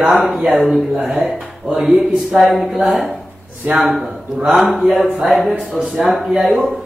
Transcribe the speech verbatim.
राम की आयु निकला है और ये किसका आयु निकला है? श्याम का। तो राम की आयु फाइव एक्स और श्याम की आयु